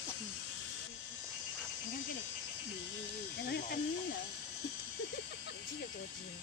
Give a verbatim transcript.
你看这里，这个是真的，这个多金。